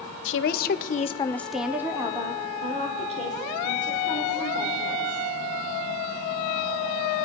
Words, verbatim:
She reached her keys from the stand at her elbow, unlocked the case, and took from it some banknotes.